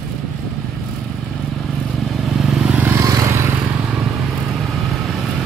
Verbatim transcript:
(no speech)